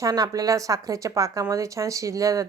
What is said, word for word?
छान आपल्याला साखरेच्या पाकामध्ये छान शिजल्या जाते.